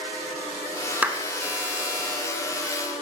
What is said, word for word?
(no speech)